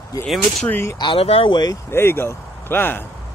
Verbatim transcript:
Get inventory out of our way. There you go. Climb.